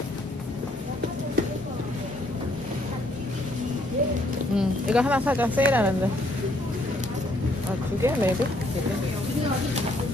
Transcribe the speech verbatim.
음, 이거 하나 사자. 세일하는데. 아, 두 개? maybe?